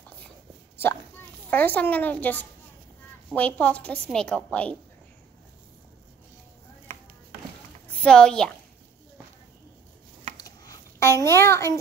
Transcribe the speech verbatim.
So first I'm gonna just wipe off this makeup wipe. So yeah. And now I'm